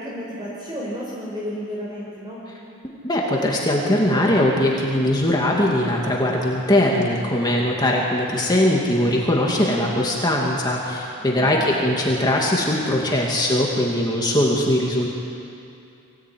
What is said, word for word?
Che motivazione, no, se non vedo miglioramenti, no? Beh, potresti alternare a obiettivi misurabili a traguardi interni, come notare come ti senti o riconoscere la costanza. Vedrai che concentrarsi sul processo, quindi non solo sui risultati,